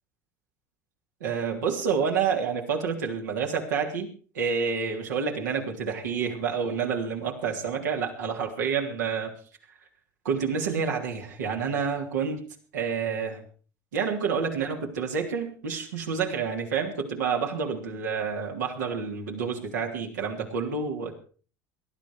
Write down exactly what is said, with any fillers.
آه، بص هو انا يعني فتره المدرسه بتاعتي، آه، مش هقول لك ان انا كنت دحيح بقى وان انا اللي مقطع السمكه، لا انا حرفيا آه، كنت من الناس اللي هي العاديه. يعني انا كنت آه، يعني ممكن اقول لك ان انا كنت بذاكر، مش مش مذاكره يعني، فاهم؟ كنت بقى بحضر ال- بحضر الدروس بتاعتي الكلام ده كله.